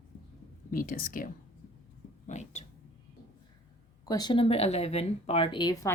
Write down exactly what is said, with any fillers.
meter square. Right. Question number eleven, part A.